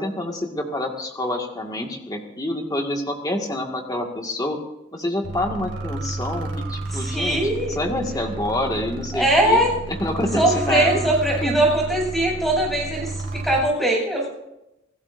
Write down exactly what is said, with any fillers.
tentando se preparar psicologicamente para aquilo, então às vezes qualquer cena com aquela pessoa, você já tá numa tensão que tipo, Sim. gente, será que vai ser agora? Eu não sei é, não sofrendo, sofrendo, e não acontecia, toda vez eles ficavam bem, eu